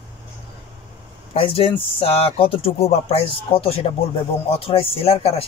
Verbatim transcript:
price range কতটুকু বা price কত সেটা বলবে এবং অথরাইজ সেলার কারা